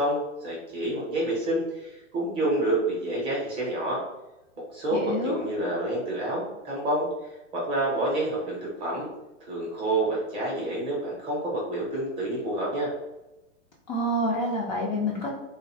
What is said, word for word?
Không, sợi chỉ hoặc giấy vệ sinh cũng dùng được vì dễ cháy khi xé nhỏ. Một số vật Hiểu. dụng như là len từ áo, khăn bông hoặc là vỏ giấy hộp đựng thực phẩm thường khô và cháy dễ nếu bạn không có vật liệu tương tự như phù hợp nha. Ồ, ra là vậy, vậy mình có